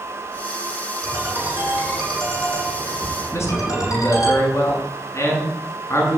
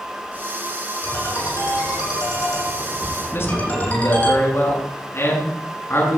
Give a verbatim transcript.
Mister did that very well, and our